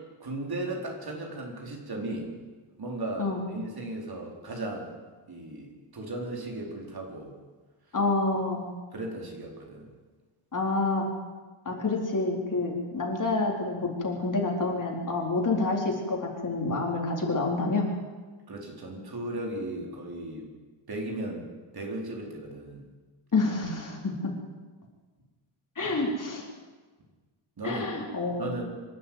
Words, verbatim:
군대를 딱 전역한 그 시점이 뭔가 어. 인생에서 가장 이 도전의식에 불타고 어. 그랬던 시기였거든. 아, 아, 그렇지. 그, 남자들은 보통 군대 갔다 오면, 어, 뭐든 다 할 수 있을 것 같은 마음을 가지고 나온다며? 그렇지. 전투력이 거의 백이면 백을 찍을 때거든. 너는, 어. 너는